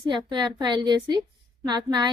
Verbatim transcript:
FIR file చేసి నాకు న్యాయం